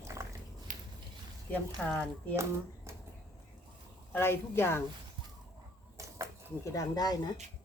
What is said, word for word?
เตรียมถ่านเตรียมอะไรทุกอย่างถึงจะดังได้นะ